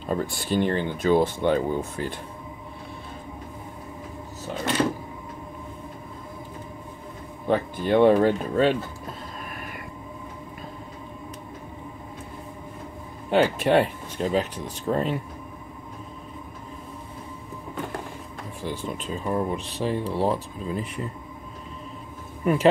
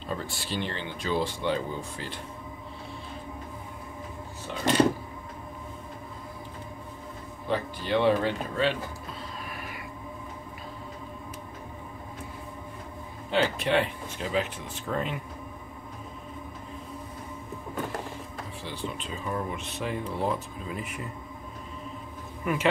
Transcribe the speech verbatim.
a bit skinnier in the jaw, so they will fit. So black to yellow, red to red. Okay, let's go back to the screen. Hopefully it's not too horrible to see, the light's a bit of an issue. Okay.